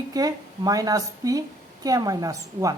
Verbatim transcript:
K minus P K minus one.